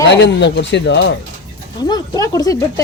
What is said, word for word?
ನಾಗೇಂದ್ರ ಕೊಡ್ಸಿದ್ದು ಅಮ್ಮ ಹತ್ರ ಕೊಡ್ಸಿದ್ ಬಟ್ಟೆ